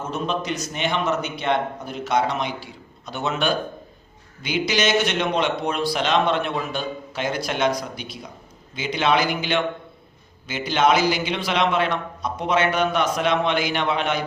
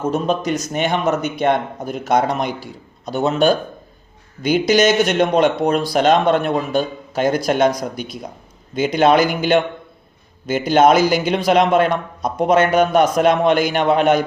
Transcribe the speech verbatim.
കുടുംബത്തിൽ സ്നേഹം വർദ്ധിക്കാൻ അതൊരു കാരണമായി തീരും. അതുകൊണ്ട് വീട്ടിലേക്ക് ചെല്ലുമ്പോൾ എപ്പോഴും സലാം പറഞ്ഞുകൊണ്ട് കയറി ചെല്ലാൻ ശ്രദ്ധിക്കുക. വീട്ടിലാളില്ലെങ്കിലോ വീട്ടിലാളില്ലെങ്കിലും സലാം പറയണം. അപ്പോൾ പറയേണ്ടത് എന്താ? അസ്സലാമു അലൈനാ വഅലാ